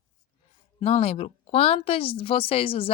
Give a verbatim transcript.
Não lembro. Quantas vocês usaram